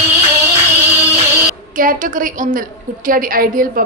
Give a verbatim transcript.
category ഒന്നിൽ Kuttiadi ideal